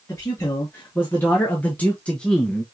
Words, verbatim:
The pupil was the daughter of the Duc de Guines,